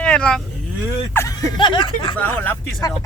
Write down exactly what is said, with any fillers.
รับที่สนอง